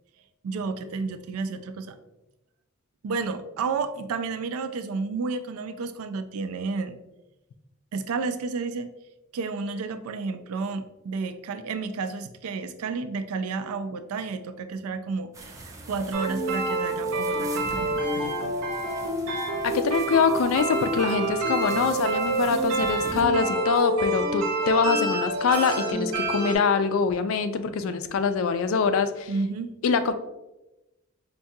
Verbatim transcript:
Yo que te, yo te iba a decir otra cosa. Bueno, ah, y también he mirado que son muy económicos cuando tienen escala, es que se dice que uno llega, por ejemplo, de Cali, en mi caso es que es Cali, de Cali a Bogotá y ahí toca que esperar como cuatro horas para que salga Bogotá-Cartagena, por ejemplo. Hay que tener cuidado con eso porque la gente es como, no, sale muy barato hacer escalas y todo, pero tú te bajas en una escala y tienes que comer algo, obviamente, porque son escalas de varias horas. Ujú. Y la